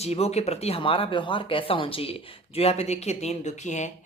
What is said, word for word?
जीवों के प्रति हमारा व्यवहार कैसा होना चाहिए। जो यहाँ पे देखिए दीन दुखी हैं,